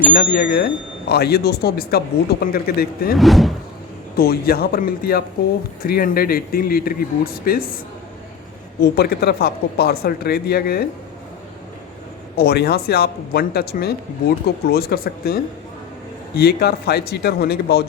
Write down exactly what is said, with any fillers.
पीना दिया गया है। आइए दोस्तों अब इसका बूट ओपन करके देखते हैं। तो यहाँ पर मिलती है आपको तीन सौ अठारह लीटर की बूट स्पेस। ऊपर की तरफ आपको पार्सल ट्रे दिया गया है और यहाँ से आप वन टच में बूट को क्लोज कर सकते हैं। ये कार फाइव सीटर होने के बावजूद